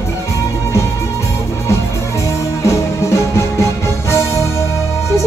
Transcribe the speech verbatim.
(no speech)